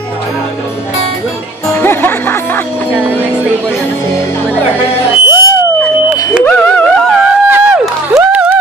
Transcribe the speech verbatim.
Next table na kasi.